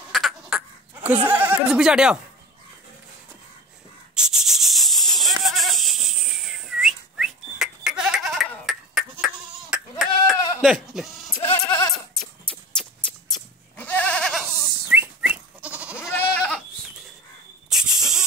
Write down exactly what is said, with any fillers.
Kerja bisa dia. Đây, đây.